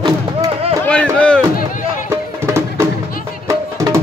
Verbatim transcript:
twenty-two.